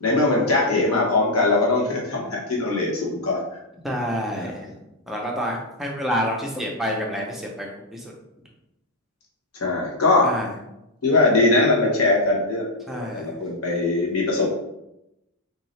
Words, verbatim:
ในเมื่อมันจ้าเอมาพร้อมกันเราก็ต้องทำแผนที่โนเลจสูงก่อนใช่เราก็ต้องให้เวลาเราที่เสียไปกับแรงที่เสียไปคุ้มที่สุดใช่ก็คิดว่าดีนะเรามาแชร์กันเรื่องบางคนไปมีประสบ